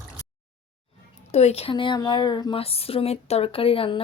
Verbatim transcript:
তো এখানে আমার মাশরুমের তরকারি রান্না